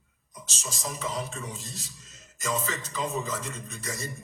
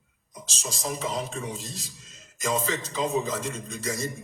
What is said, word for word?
soixante quarante que l'on vise. Et en fait, quand vous regardez le, le dernier